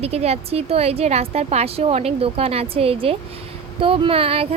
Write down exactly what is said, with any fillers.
দিকে যাচ্ছি। তো এই যে রাস্তার পাশেও অনেক দোকান আছে এই যে। তো